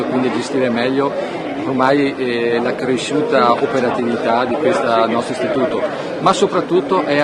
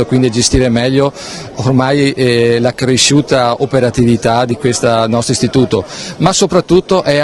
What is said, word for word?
quindi a gestire meglio ormai eh, la cresciuta operatività di questo nostro istituto, ma soprattutto è